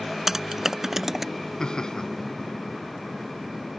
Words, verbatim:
(no speech)